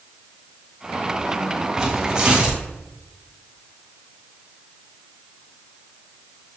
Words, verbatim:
(no speech)